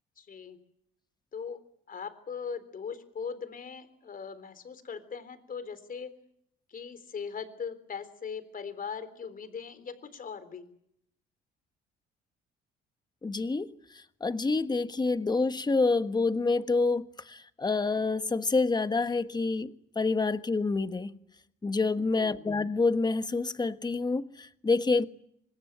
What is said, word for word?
जी। तो आप दोष-बोध में अ, महसूस करते हैं तो जैसे कि सेहत, पैसे, परिवार की उम्मीदें या कुछ और भी? जी। अ, जी देखिए दोष बोध में तो अ, सबसे ज़्यादा है कि परिवार की उम्मीदें। जब मैं हुँ, अपराध बोध महसूस करती हूँ देखिए